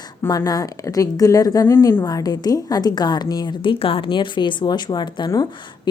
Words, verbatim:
మన రెగ్యులర్గానే నేను వాడేది అది గార్నియర్ది గార్నియర్ ఫేస్ వాష్ వాడతాను.